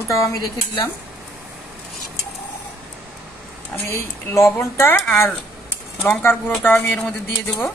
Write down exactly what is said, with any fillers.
ওটাও আমি রেখে দিলাম। আমি এই লবণটা আর লঙ্কার গুঁড়োটাও আমি এর মধ্যে দিয়ে দেবো।